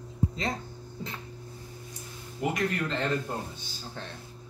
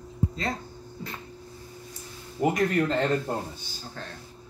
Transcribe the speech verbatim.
Yeah. We'll give you an added bonus. Okay.